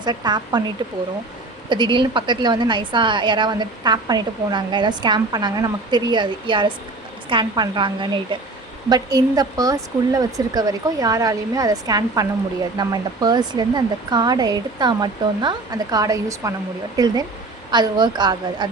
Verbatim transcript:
Sir tape பண்ணிவிட்டு போகிறோம். இப்போ திடீர்னு பக்கத்தில் வந்து நைஸாக யாராவது வந்து டேப் பண்ணிவிட்டு போனாங்க, ஏதாவது ஸ்கேம் பண்ணாங்க, நமக்கு தெரியாது யாரை ஸ்கேன் பண்ணுறாங்கன்னுட்டு. பட் இந்த பர்ஸ்க்குள்ளே வச்சுருக்க வரைக்கும் யாராலையுமே அதை ஸ்கேன் பண்ண முடியாது. நம்ம இந்த பர்ஸ்லேருந்து அந்த கார்டை எடுத்தால் மட்டும்தான் அந்த கார்டை யூஸ் பண்ண முடியும். டில் தென் அது ஒர்க் ஆகாது.